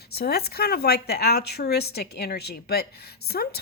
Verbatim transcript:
So that's kind of like the altruistic energy. But sometimes